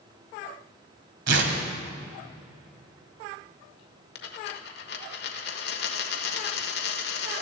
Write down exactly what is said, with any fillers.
(no speech)